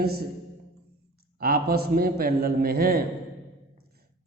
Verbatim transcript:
आपस में पैरेलल में हैं।